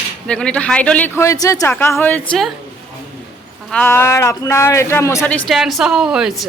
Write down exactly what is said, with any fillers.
দেখুন এটা হাইড্রোলিক হয়েছে, চাকা হয়েছে, আর আপনার এটা মশারি স্ট্যান্ড সহ হয়েছে।